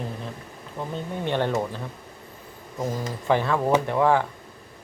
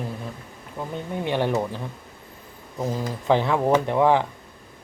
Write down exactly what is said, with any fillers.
นะครับก็ไม่ไม่มีอะไรโหลดนะครับตรงไฟห้าโวลต์แต่ว่า